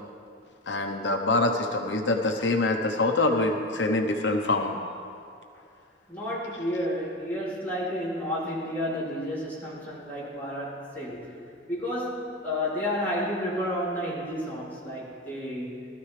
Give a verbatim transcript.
and the Bharat system, is that the same as the South or it's any different from? Not here. Here's like in North India, the D J systems and like Bharat state because uh, they are highly prefer on the Hindi songs. Like they